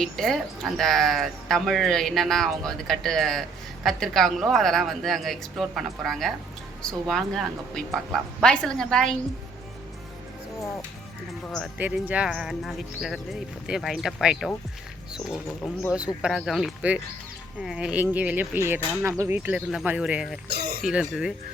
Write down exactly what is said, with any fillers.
அந்த தமிழ் என்னென்னா அவங்க வந்து கற்று கற்றுருக்காங்களோ அதெல்லாம் வந்து அங்கே எக்ஸ்ப்ளோர் பண்ண போகிறாங்க. ஸோ வாங்க அங்கே போய் பார்க்கலாம். பாய் சொல்லுங்கள். பாய். ஸோ நம்ம தெரிஞ்ச அண்ணா வீட்டில் இருந்து இப்போதே வைண்டப் ஆகிட்டோம். ஸோ ரொம்ப சூப்பராக கவனிப்பு, எங்கேயும் வெளியே போய் ஏறலாம் நம்ம வீட்டில் இருந்த மாதிரி ஒரு ஃபீல் இருந்தது.